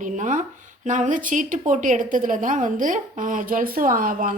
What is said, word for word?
அப்படின்னா நான் வந்து சீட்டு போட்டு எடுத்ததில் தான் வந்து ஜுவல்ஸு வா வாங்க